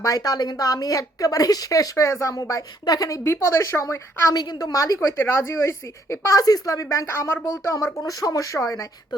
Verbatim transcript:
ভাই তাহলে কিন্তু আমি একেবারে শেষ হয়ে যাবো ভাই। দেখেন এই বিপদের সময় আমি কিন্তু মালিক হইতে রাজি হয়েছি। এই পাঁচ ইসলামী ব্যাংক আমার বলতে আমার কোনো সমস্যা হয় নাই। তো